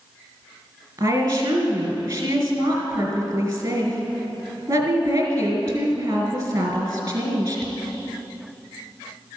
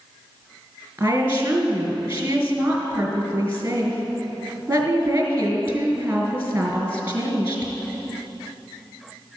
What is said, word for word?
I assure you she is not perfectly safe. Let me beg you to have the saddles changed."